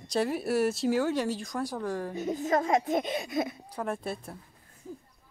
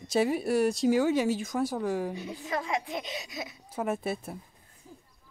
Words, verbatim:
Tu as vu, euh, Timéo, il lui a mis du foin sur le... sur la tête. Sur la tête.